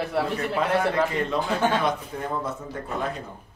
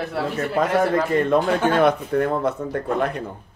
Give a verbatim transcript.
Lo que pasa es que el hombre tiene bastante, tenemos bastante colágeno.